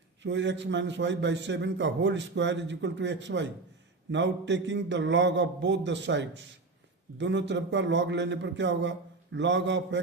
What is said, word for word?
So x minus y by seven का whole square is equal to xy. Now taking the log of both the sides. दोनों तरफ का log लेने पर क्या होगा? Log of x